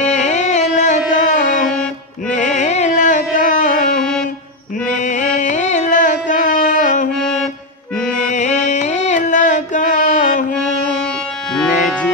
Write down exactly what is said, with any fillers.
लगा हूँ, मैं लगा हूँ, मैं लगा हूँ, मैं लगा हूँ, मैं